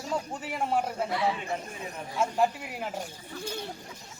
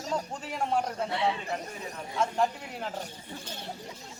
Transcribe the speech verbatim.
புதிய மாற்றம் அது கட்டுவிரி நடுறது